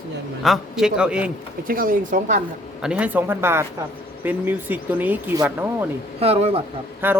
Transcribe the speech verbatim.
เอาเช็คเอาเองไปเช็คเอาเอง สองพัน ครับอันนี้ให้ สองพัน บาทครับเป็นมิวสิกตัวนี้กี่วัตต์เนาะนี่ห้าร้อยวัตต์ครับ